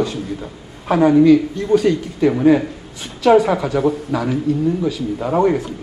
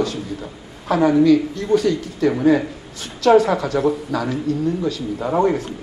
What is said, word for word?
것입니다. 하나님이 이곳에 있기 때문에 숫자를 생각하자고 나는 있는 것입니다 라고 얘기했습니다.